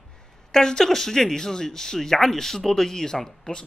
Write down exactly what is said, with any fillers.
但是这个实践体是是亚里士多德意义上的，不是